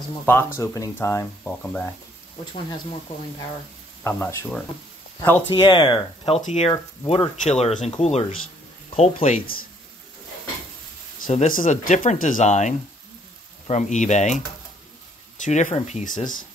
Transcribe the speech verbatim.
Box opening time. Welcome back. Which one has more cooling power? I'm not sure. Peltier. Peltier water chillers and coolers. Cold plates. So this is a different design from eBay. Two different pieces.